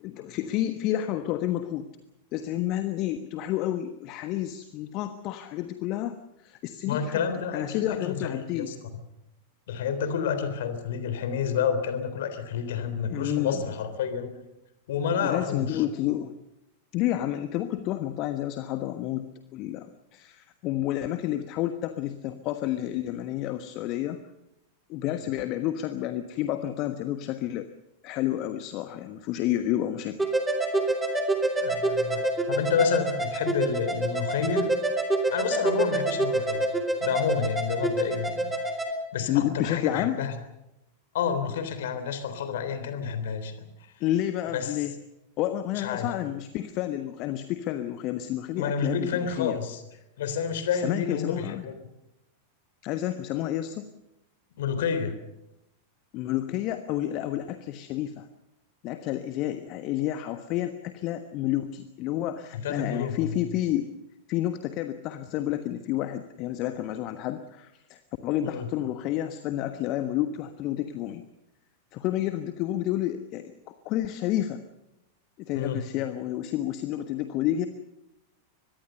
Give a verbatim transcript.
أنت في في في لحمة بتبقى طعم مضغوط، بس طعم مندي بتبقى حلوة أوي، الحنيذ مفتح الحاجات دي كلها، ما هو السميك الكلام حتى أنا ده شايف ده أكل واحدة ممكن الخليج يا أعديه. اسطى. الحاجات ده كله اكل الخليج، الحميز بقى والكلام ده كله اكل الخليج، احنا ما بناكلوش في مصر امم حرفيا وما لازم تدوق نعرفوش. تدوق. ليه يا عم انت ممكن تروح مطاعم زي مثلا حضرموت ولا والاماكن اللي بتحاول تاخد الثقافه ال- اليمنيه او السعوديه، وبالعكس بيع- بيعملوه بشكل، يعني في بعض المطاعم بتعمله بشكل حلو قوي الصراحه، يعني ما فيهوش اي عيوب او مشاكل. آه، طب انت مثلا بتحب ال- الملوخيه؟ انا بص انا عموما ما بحبش الملوخيه، ده عموما يعني ده مبدئيا يعني. بس اكتر بشكل حاجه عام. بحبها، اه الملوخيه بشكل عام، الناشفه الخضراء ايا كان ما بحبهاش يعني. ليه بقى بس ليه؟ هو هو مش انا صراحه عارف، انا مش بيك فان للملوخيه، انا مش بيك فان للملوخيه، بس الملوخيه ما دي انا مش اكله بيج فان تاريخيه. خالص، بس انا مش فاهم السماء ليه كده اللي هم بيسموها، بيحبوها. عارف زي ما بيسموها ايه يا اسطى؟ ملوخيه. ملوكيه، او او الاكله الشريفه، الاكله اللي هي اللي هي حرفيا اكله ملوكي، اللي هو بتاعت انا يعني في في الملوك. في في نكته كده بتضحك، زي ما بقول لك ان في واحد ايام زمان كان معزوم عند حد، فالراجل ده حط له مم. ملوخيه، استفدنا اكل بقى ملوكي، وحط له ديك رومي، فكل ما يجي ياكل ديك رومي ده يقول له يعني كل الشريفه، ياكل مم. الشيخ ويسيب ويسيب لقمه الديك ودي